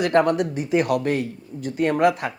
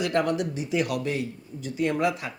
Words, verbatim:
যেটা আমাদের দিতে হবেই যদি আমরা থাকি।